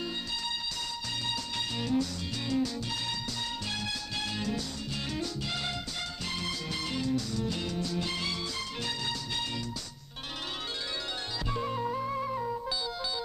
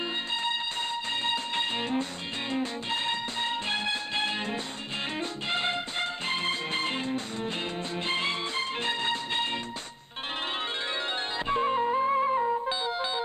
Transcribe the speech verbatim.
(no speech)